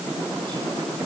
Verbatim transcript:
(no speech)